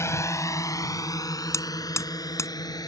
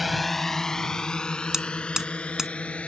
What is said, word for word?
(no speech)